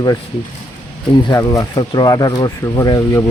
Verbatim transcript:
ইনশাআল্লাহ সতেরো আঠারো বছর পরে